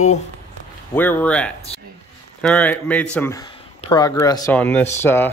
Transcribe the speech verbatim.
where we're at. All right, made some progress on this uh,